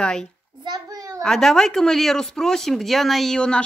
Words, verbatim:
Забыла. А давай-ка мы Леру спросим, где она ее нашла.